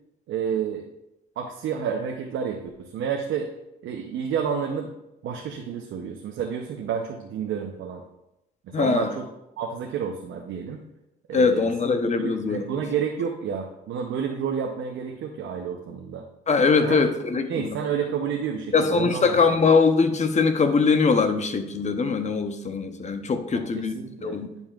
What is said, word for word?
eee, aksi ha hareketler yapıyorsun veya, işte, eee, ilgi alanlarını başka şekilde söylüyorsun. Mesela diyorsun ki ben çok dindarım falan. Mesela onlar Ha. çok muhafazakâr olsunlar diyelim. Evet, Eee, onlara göre biraz e buna gerek yok ya. Buna böyle bir rol yapmaya gerek yok ya aile ortamında. Ha, evet, Sen evet. neysen öyle kabul ediyor bir Ya, şekilde sonuçta ondan kan bağı olduğu için seni kabulleniyorlar bir şekilde, değil mi? Ne olursa olsun. Yani çok kötü bir Kesinlikle.